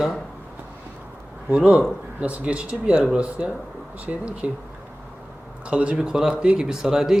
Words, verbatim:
Bunu nasıl geçici bir yer burası ya? Şey değil ki. Kalıcı bir konak değil ki, bir saray değil.